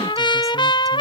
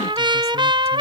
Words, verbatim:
(no speech)